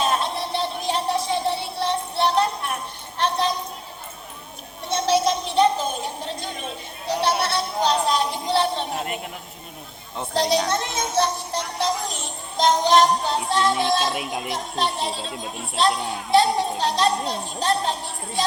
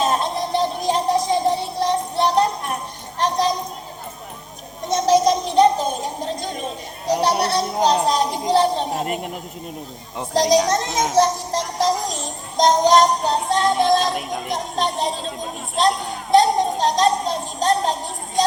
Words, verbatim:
Anak Nadri Atasya dari kelas delapan A akan menyampaikan pidato yang berjudul keutamaan puasa di bulan Ramadan. Sebagaimana yang telah kita ketahui bahwa puasa adalah rukun keempat dari rukun Islam dan merupakan kewajiban bagi setiap